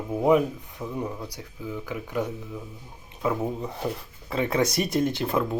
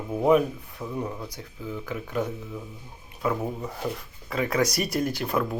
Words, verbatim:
Буваль, ну, оцих красителі чи фарбу.